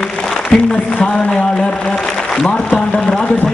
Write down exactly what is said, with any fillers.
Guinness சாதனையாளர் மார்த்தாண்டம் ராஜசேகர்